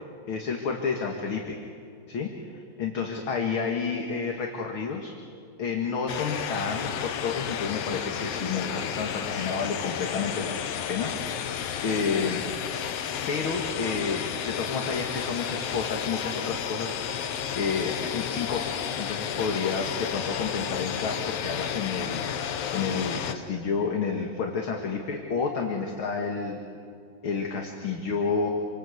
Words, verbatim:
es el fuerte de San Felipe, ¿sí? Entonces ahí hay eh, recorridos, eh, no son tan costosos, entonces me parece que si no están patrocinado vale completamente la pena. Eh, pero eh, de todas formas hay acceso a muchas cosas, muchas otras cosas eh, sin costo, entonces podrías de pronto compensar el gasto que hagas en el, en el castillo, en el fuerte de San Felipe, o también está el, el castillo